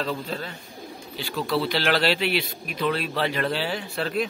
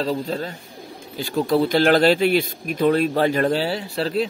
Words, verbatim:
कबूतर है, इसको कबूतर लड़ गए थे, इसकी थोड़ी बाल झड़ गए हैं सर के।